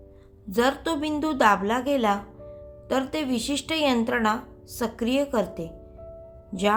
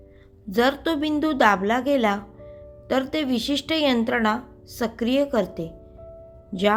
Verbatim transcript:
जर तो बिंदू दाबला गेला तर ते विशिष्ट यंत्रणा सक्रिय करते, ज्या